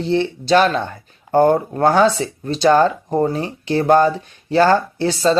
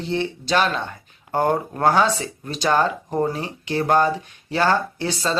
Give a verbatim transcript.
ये जाना है और वहाँ से विचार होने के बाद यह इस सदन